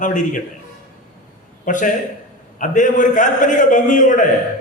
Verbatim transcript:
അവിടെ ഇരിക്കട്ടെ. പക്ഷേ അദ്ദേഹം ഒരു കാൽപ്പനിക ഭംഗിയോടെ